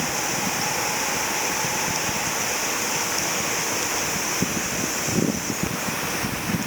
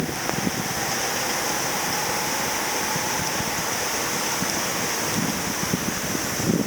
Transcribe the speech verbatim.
(no speech)